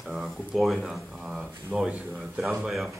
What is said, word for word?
kupovina novih tramvaja